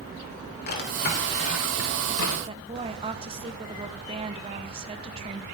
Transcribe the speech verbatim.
That boy ought to sleep with a rubber band around his head to train